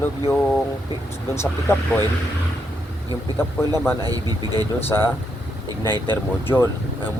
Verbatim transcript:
yung doon sa pickup coil, yung pickup coil naman ay ibibigay doon sa igniter module. Ang